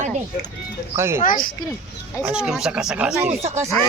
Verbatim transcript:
काय घ्यायचं? आईस्क्रीम सकाळ सकाळ